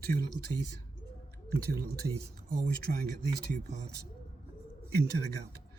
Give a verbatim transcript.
two little teeth and two little teeth. Always try and get these two parts into the gap.